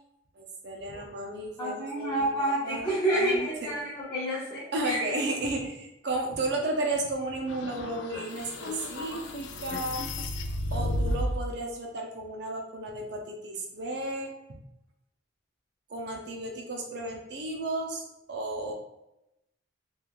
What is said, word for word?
Espera, mami. A ver, no, cuando te lo que yo sé. Ok. ¿Cómo, ¿tú lo tratarías como una inmunoglobulina específica? ¿O tú lo podrías tratar con una vacuna de hepatitis B? ¿Con antibióticos preventivos? ¿O